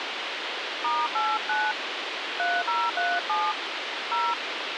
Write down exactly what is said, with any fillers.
(no speech)